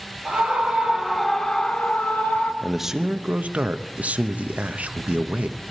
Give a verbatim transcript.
And the sooner it grows dark, the sooner the ash will be awake.